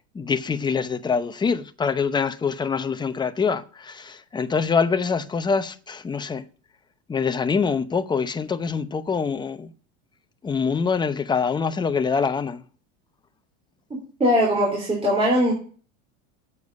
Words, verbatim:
difíciles de traducir para que tú tengas que buscar una solución creativa. Entonces yo al ver esas cosas, no sé, me desanimo un poco y siento que es un poco un, un mundo en el que cada uno hace lo que le da la gana. Claro, como que se tomaron